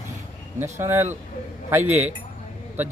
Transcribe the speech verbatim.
national highway